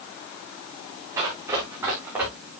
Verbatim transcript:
(no speech)